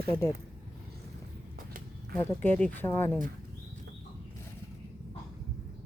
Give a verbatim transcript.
เสด็จแล้วก็เกล็ดอีกช่อหนึ่ง